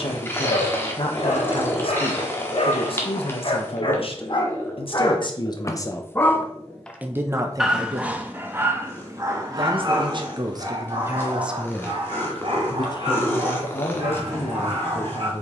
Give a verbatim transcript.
Not without a time to speak, for to excuse myself I wished, and still excused myself, and did not think I did. That is the ancient ghost of the imperious mirror, which paid all the